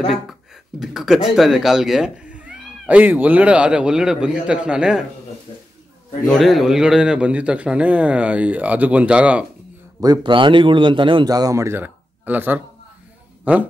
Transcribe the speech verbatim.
ಬೆಕ್ಕು ಬೆಕ್ಕು ಕಚ್ತಾ ಇದೆ ಕಾಲ್ಗೆ. ಐ ಒಳಗಡೆ ಅದೇ ಒಳಗಡೆ ಬಂದಿದ ತಕ್ಷಣನೇ ನೋಡಿ, ಒಳಗಡೆನೆ ಬಂದಿದ ತಕ್ಷಣನೇ ಅದಕ್ಕೊಂದು ಜಾಗ ಬೈ ಪ್ರಾಣಿಗಳ್ಗಂತಾನೆ ಒಂದು ಜಾಗ ಮಾಡಿದ್ದಾರೆ ಅಲ್ಲ ಸರ್? ಹಾಂ